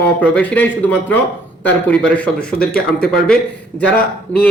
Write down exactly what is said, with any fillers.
অপ্রবাসীরাই শুধুমাত্র তার পরিবারের সদস্যদেরকে আনতে পারবে। যারা নিয়ে